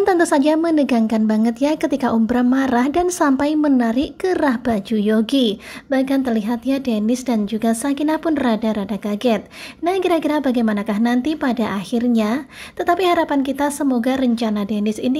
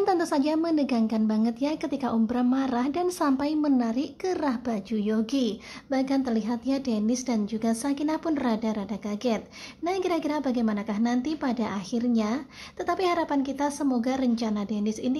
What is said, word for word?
Tentu saja menegangkan banget ya ketika Om Bram marah dan sampai menarik kerah baju Yogi. Bahkan terlihat ya Dennis dan juga Sakinah pun rada-rada kaget. Nah, kira-kira bagaimanakah nanti pada akhirnya? Tetapi harapan kita semoga rencana Dennis ini